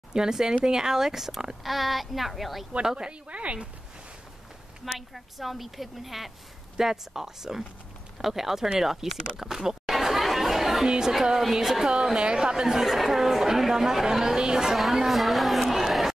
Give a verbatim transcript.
You want to say anything, Alex? Uh, not really. What, okay. What are you wearing? Minecraft zombie pigman hat. That's awesome. Okay, I'll turn it off. You seem uncomfortable. Musical, musical, Mary Poppins musical. I'm about my family, so I'm not alone.